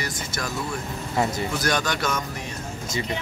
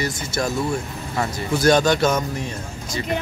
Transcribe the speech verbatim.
AC चालू है। हाँ जी, कुछ ज़्यादा काम नहीं है जी।